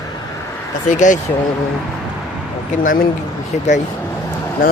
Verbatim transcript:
Kasi guys, yung okay namin siya guys,